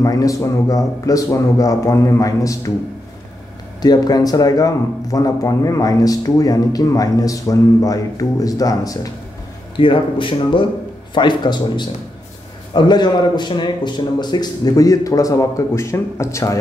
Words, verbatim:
Minus one होगा, plus one होगा, upon में माइनस टू, तो ये आपका आंसर आएगा वन अपॉन में माइनस टू, यानी कि minus one by two is the answer. तो ये रहा क्वेश्चन नंबर फाइव का सॉल्यूशन। अगला जो हमारा क्वेश्चन है क्वेश्चन नंबर सिक्स। देखो ये थोड़ा सा आपका क्वेश्चन अच्छा आया।